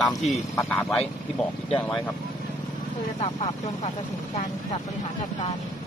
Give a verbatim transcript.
ตามที่ประกาศไว้ที่บอกที่แจ้งไว้ครับคือจะจับปรับจนกว่าจะถึงการจัดบริหารจัดการ